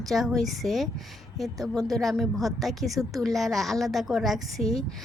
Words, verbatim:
যা হয়েছে। এই তো বন্ধুরা আমি ভর্তা কিছু তুলে আলাদা করে রাখছি।